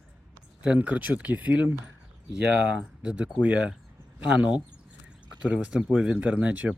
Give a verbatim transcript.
Ten króciutki film ja dedykuję panu, który występuje w internecie